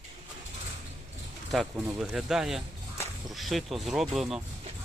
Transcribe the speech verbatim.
Так воно виглядає, розшито, зроблено.